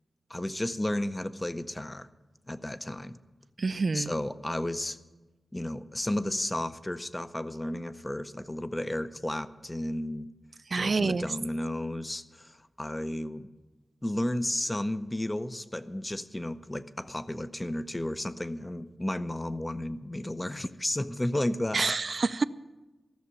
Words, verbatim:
I was just learning how to play guitar at that time. Hmm. So I was, you know, some of the softer stuff I was learning at first, like a little bit of Eric Clapton, Joe from the Nice. Dominoes. I learned some Beatles, but just, you know, like a popular tune or two or something um, my mom wanted me to learn or something like that.